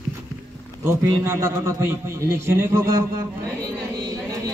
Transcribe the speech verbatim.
टोपी ना टका टोपी इलेक्शन एक होगा।